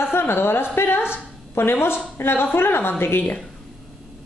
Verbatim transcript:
la zona todas las peras, ponemos en la cazuela la mantequilla.